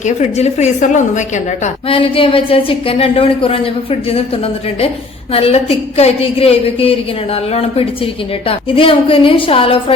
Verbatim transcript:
ഫ്രിഡ്ജിൽ ഫ്രീസറിലൊന്നും വെക്കണ്ട കേട്ടോ. മാനേജ് ചെയ്യാൻ വെച്ച ചിക്കൻ രണ്ടു മണിക്കൂർ കഴിഞ്ഞപ്പോ ഫ്രിഡ്ജിൽ നിന്ന് എടുത്തുകൊണ്ട് വന്നിട്ടുണ്ട്. നല്ല തിക്കായിട്ട് ഈ ഗ്രേവി ഒക്കെ ഇരിക്കുന്നുണ്ട്, നല്ലോണം പിടിച്ചിരിക്കുന്നുണ്ട് കേട്ടോ. ഇത് നമുക്ക് ഇനി ഷാലോ ഫ്രൈ